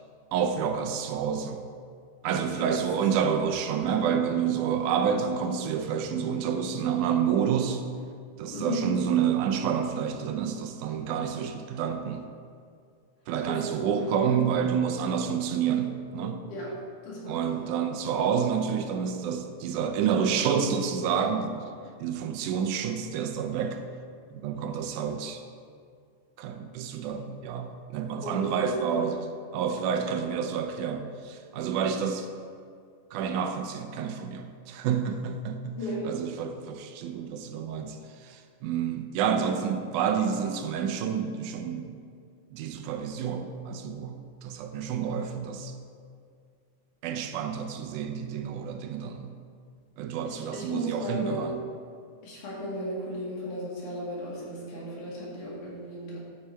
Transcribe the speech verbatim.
auf lockerst zu Hause. Also vielleicht so unterbewusst schon, ne? Weil wenn du so arbeitest, dann kommst du ja vielleicht schon so unterbewusst in einen anderen Modus, dass da schon so eine Anspannung vielleicht drin ist, dass dann gar nicht solche Gedanken vielleicht gar nicht so hochkommen, weil du musst anders funktionieren. Ne? Ja, das war Und dann zu Hause natürlich, dann ist das dieser innere Schutz sozusagen, dieser Funktionsschutz, der ist dann weg. Und dann kommt das halt, kann, bist du dann, ja, nennt man es angreifbar oder so. Aber vielleicht kann ich mir das so erklären. Also weil ich das, kann ich nachvollziehen, kenne ich von mir. Ja. Also ich ver verstehe gut, was du da meinst. Ja, ansonsten war dieses Instrument schon, schon die Supervision. Also das hat mir schon geholfen, das entspannter zu sehen, die Dinge oder Dinge dann dort zu lassen, wo sie auch hingehören. Ich frage mal meine Kollegen von der Sozialarbeit, ob sie das kennen. Vielleicht haben die auch irgendwie